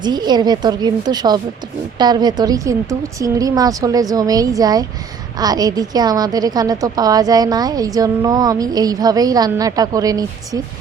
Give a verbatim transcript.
জি এর ভেতর কিন্তু সবটার ভেতরই কিন্তু চিংড়ি মাছ হলে জমেই যায়। আর এদিকে আমাদের এখানে তো পাওয়া যায় না, এই জন্য আমি এইভাবেই রান্নাটা করে নিচ্ছি।